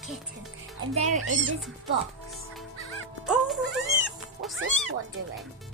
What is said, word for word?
kitten, and they're in this box. Oh! What's this one doing?